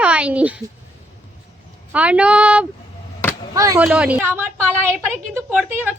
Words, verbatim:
হয়নি অর্ণব হলো নি আমার পালা এরপরে কিন্তু পড়তেই হবে